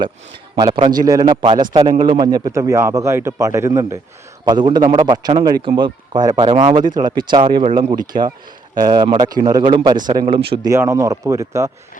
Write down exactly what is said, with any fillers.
മലപ്പുറം ജില്ലയിൽ തന്നെ പല സ്ഥലങ്ങളിലും മഞ്ഞപ്പിത്തം വ്യാപകമായിട്ട് പടരുന്നുണ്ട്. അപ്പോൾ അതുകൊണ്ട് നമ്മുടെ ഭക്ഷണം കഴിക്കുമ്പോൾ പരമാവധി തിളപ്പിച്ചാറിയ വെള്ളം കുടിക്കുക, നമ്മുടെ കിണറുകളും പരിസരങ്ങളും ശുദ്ധിയാണോ എന്ന് ഉറപ്പ് വരുത്തുക.